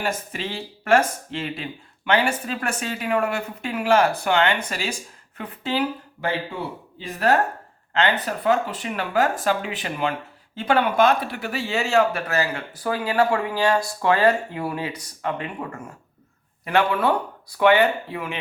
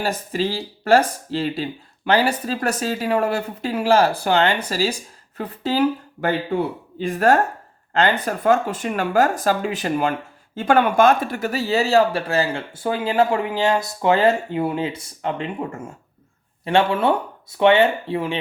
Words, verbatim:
minus three plus eighteen. Minus three plus eighteen எவ்வளவு fifteen ங்களா? So answer is fifteen by two is the answer for question number subdivision one. இப்போ நம்ம பார்த்துட்டு இருக்குது area of the triangle. So இங்க என்ன போடுவீங்க? Square units அப்படின்னு போட்டுருங்க. என்ன பண்ணும்? Square unit.